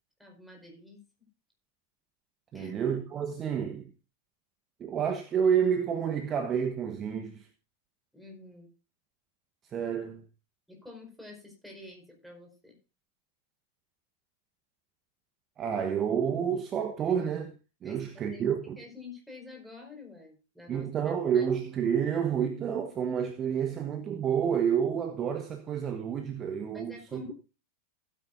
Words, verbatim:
Tava uma delícia. É. entendeu? Então, assim, eu acho que eu ia me comunicar bem com os índios, Uhum. sério. E como foi essa experiência para você? Ah, eu sou ator, né? É Eu experiência que escrevo. a gente fez agora, ué, da nossa Então, eu viagem. escrevo, então, foi uma experiência muito boa. Eu adoro essa coisa lúdica. Mas Eu é sou, como?